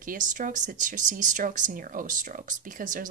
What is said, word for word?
keystrokes, it's your C strokes and your O strokes, because there's